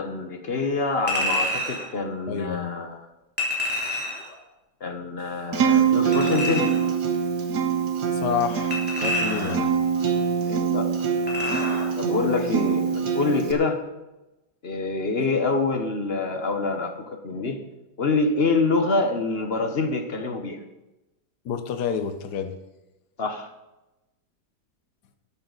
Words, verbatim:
Ikea على ما أعتقد كان أيوه. كان جورج واشنطن. صح طب بقول لك ايه، ما تقول لي كده ايه اول او لا لا فكك من دي، قول لي ايه اللغة اللي البرازيل بيتكلموا بيها؟ برتغالي برتغالي. صح.